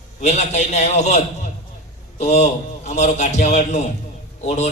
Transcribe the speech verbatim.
વેલા કહીને આવ્યો હોત તો અમારો કાઠિયાવાડનું ઓઢો